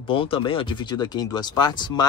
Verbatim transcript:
Bom também, ó, dividido aqui em duas partes, mas